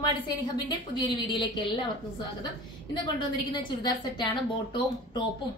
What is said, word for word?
Designing ഹബിന്റെ പുതിയൊരു വീഡിയോയിലേക്ക് എല്ലാവർക്കും സ്വാഗതം. ഇന്ന് കൊണ്ടുവന്നിരിക്കുന്ന ചുരിദാർ സെറ്റാണ്. ബോട്ടവും ടോപ്പും